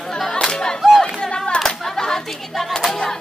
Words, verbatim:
Matahati kita na